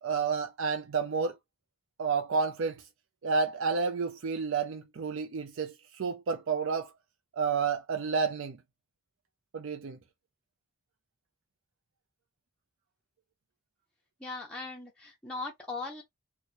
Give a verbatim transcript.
uh, and the more uh, confidence that allow you feel learning truly it's a superpower of uh, learning. What do you think? Yeah, and not all